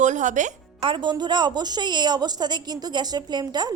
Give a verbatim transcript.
গোল হবে। আর বন্ধুরা অবশ্যই এই অবস্থাতে কিন্তু গ্যাসের ফ্লেমটা